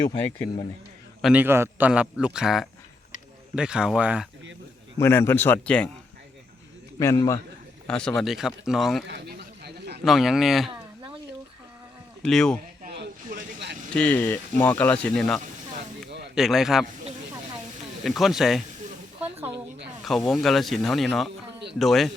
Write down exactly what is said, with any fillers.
คิวไผขึ้นมาเนี่ยวันนี้ก็ต้อนรับลูกค้าได้ข่าวว่าเมื่อนั้นเพิ่นสอดแจ้งแม่นบ่สวัสดีครับน้องน้องหยังเนี่ยน้องริวค่ะริวที่ม.กาฬสินธุ์นี่เนาะเอกอะไรครับเป็นคนใส่คนเขาวงค่ะเขาวงกาฬสินธุ์เฮานี่เนาะโดย